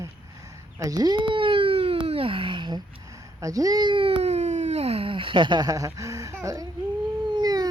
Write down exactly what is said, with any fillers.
Ayun. Ayun.